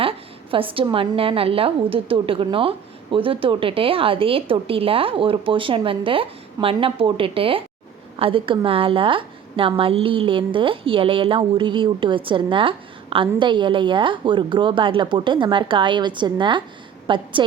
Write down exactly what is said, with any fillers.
First மண்ணை நல்லா உதுத்து விட்டுக்கணும். உதுத்து விட்டுட்டு அதே தொட்டியில் ஒரு போர்ஷன் வந்து மண்ணை போட்டுட்டு அதுக்கு மேலே நான் மல்லியிலேருந்து இலையெல்லாம் உருவி விட்டு வச்சுருந்தேன். அந்த இலையை ஒரு க்ரோ பேக்கில் போட்டு இந்த மாதிரி காய வச்சுருந்தேன். பச்சை